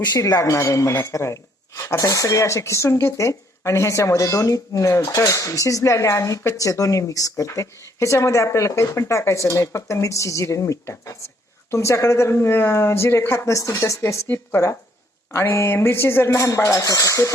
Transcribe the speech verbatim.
उशीर लागणार आहे मला करायला. आता हे सगळे असे खिसून घेते आणि ह्याच्यामध्ये दोन्ही शिजलेले आणि कच्चे दोन्ही मिक्स करते. ह्याच्यामध्ये आपल्याला काही पण टाकायचं नाही, फक्त मिरची जिरे मीठ टाकायचं. तुमच्याकडे जर जिरे खात नसतील तर ते स्किप करा. आणि मिरची जर लहान बाळ असेल तर ते